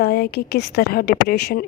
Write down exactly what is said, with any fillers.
बताया कि किस तरह डिप्रेशन